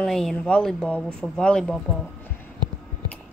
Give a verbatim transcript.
Playing volleyball with a volleyball ball.